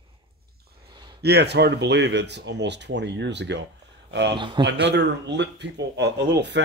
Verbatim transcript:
Yeah, it's hard to believe it's almost twenty years ago. Um, another lit people, a, a little fact.